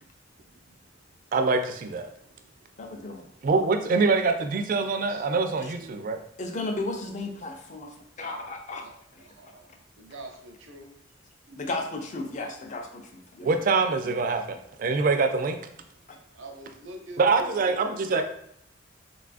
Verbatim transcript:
I'd like to see that. That would do. Well, what's anybody got the details on that? I know it's on YouTube, right? It's gonna be what's his name platform? The Gospel Truth. The Gospel Truth, yes, the Gospel Truth. What time is it gonna happen? Anybody got the link? I was looking. But I just like I'm just like